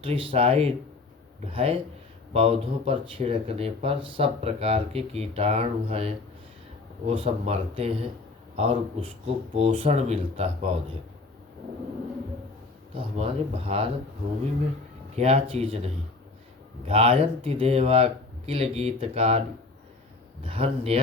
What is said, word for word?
Pesticide है, पौधों पर छिड़कने पर सब प्रकार के कीटाणु हैं वो सब मरते हैं और उसको पोषण मिलता है पौधे को। तो हमारे भारत भूमि में क्या चीज़ नहीं। गायन्ति देवा किल गीतकार धन्य